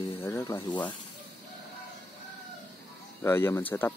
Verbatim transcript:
thì rất là hiệu quả. Rồi giờ mình sẽ tách